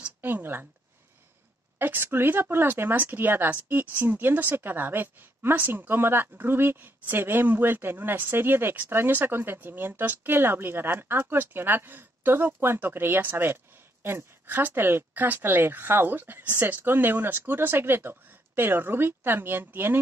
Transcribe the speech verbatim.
England. Excluida por las demás criadas y sintiéndose cada vez más incómoda, Ruby se ve envuelta en una serie de extraños acontecimientos que la obligarán a cuestionar todo cuanto creía saber. En Hustle Castle House se esconde un oscuro secreto, pero Ruby también tiene